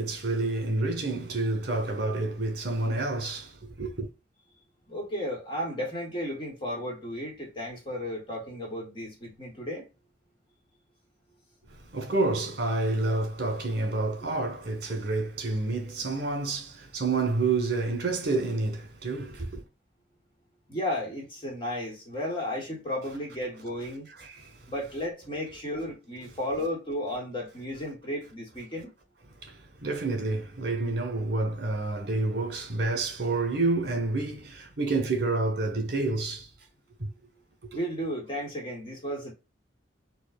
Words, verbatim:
It's really enriching to talk about it with someone else. Okay, I'm definitely looking forward to it. Thanks for uh, talking about this with me today. Of course, I love talking about art. It's a great to meet someone's someone who's uh, interested in it too. Yeah, it's uh, nice. Well, I should probably get going, but let's make sure we follow through on that museum trip this weekend. Definitely, let me know what uh, day works best for you, and we we can figure out the details. Will do. Thanks again. This was